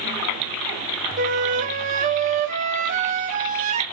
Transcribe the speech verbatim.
(no speech)